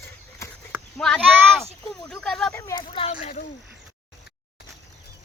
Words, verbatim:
મો આ સિક્કુ મોઢું કરવા દે મેઠું લાવ મેઠું